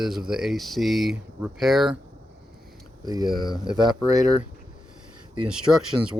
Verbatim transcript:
of the A C repair, the uh, evaporator. The instructions